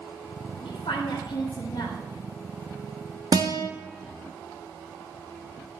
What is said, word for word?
You find that handsome enough.